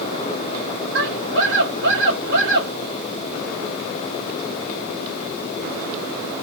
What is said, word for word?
(no speech)